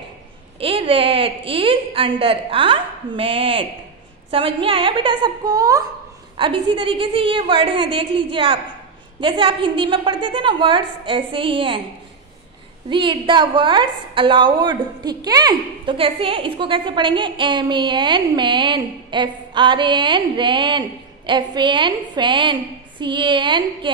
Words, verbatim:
A rat is under a mat. समझ में आया बेटा सबको? अब इसी तरीके से ये वर्ड हैं, देख लीजिए आप, जैसे आप हिंदी में पढ़ते थे ना वर्ड्स, ऐसे ही हैं। रीड द वर्ड्स अलाउड, ठीक है? तो कैसे, इसको कैसे पढ़ेंगे? M A N man, F R A N rain, F A N fan, C A N